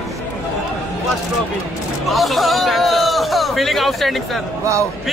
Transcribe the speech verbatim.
First trophy. Feeling outstanding, sir. Wow.